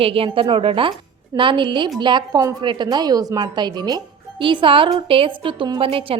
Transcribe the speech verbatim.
ಹೇಗೆ ಅಂತ ನೋಡೋಣ. ನಾನಿಲ್ಲಿ ಬ್ಲ್ಯಾಕ್ ಪಾಂಫ್ರೆಟನ್ನು ಯೂಸ್ ಮಾಡ್ತಾ ಇದ್ದೀನಿ. ಈ ಸಾರು ಟೇಸ್ಟ್ ತುಂಬಾ ಚೆನ್ನಾಗಿ